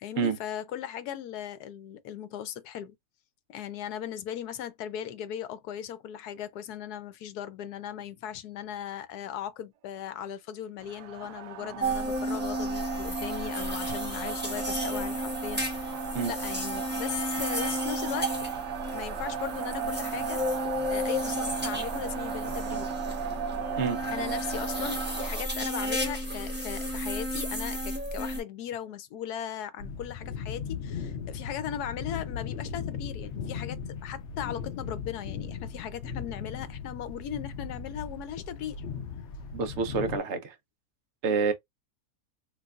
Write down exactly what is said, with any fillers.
فاهمني؟ امم فكل حاجة ال- ال- المتوسط حلو. يعني انا بالنسبه لي مثلا التربيه الايجابيه اه كويسه، وكل حاجه كويسه، ان انا ما فيش ضرب، ان انا ما ينفعش ان انا آه، اعاقب آه، على الفاضي والمليان، اللي هو انا مجرد ان انا بفرغ غضبي اللي قدامي او عشان عيل صغير بستقوى عليه حرفيا. لا يعني، بس بس في نفس الوقت ما ينفعش برضو ان انا كل حاجه آه، اي تصرف هعمله لازم يبقى ليه تبرير. امم انا نفسي اصلا في حاجات انا بعملها ك ك في حياتي انا ك كواحده كبيره ومسؤوله عن كل حاجه في حياتي. في حاجات انا بعملها ما بيبقاش لها تبرير، يعني في حاجات حتى علاقتنا بربنا، يعني احنا في حاجات احنا بنعملها احنا مأمورين ان احنا نعملها وملهاش تبرير. بص بص اقول لك على حاجه. آه،